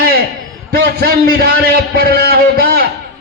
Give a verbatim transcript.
है तो संविधान अब पढ़ना होगा।